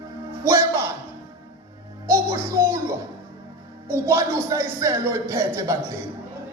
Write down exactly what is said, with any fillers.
webandla ukuhlulwa ukwalusa iselo iphethe ebandleni.